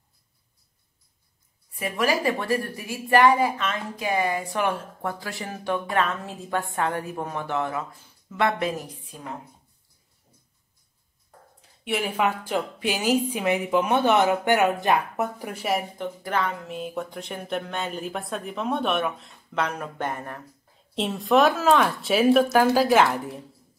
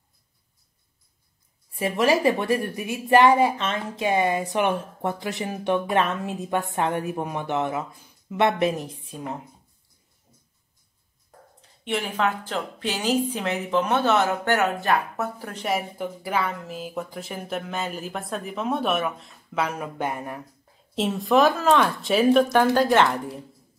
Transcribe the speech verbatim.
Se volete potete utilizzare anche solo quattrocento grammi di passata di pomodoro, va benissimo. Io le faccio pienissime di pomodoro, però già quattrocento grammi, quattrocento millilitri di passata di pomodoro vanno bene. In forno a centottanta gradi.